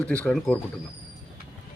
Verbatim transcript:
తీసుకురావాలని కోరుకుంటున్నాం.